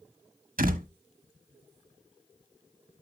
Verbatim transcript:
(no speech)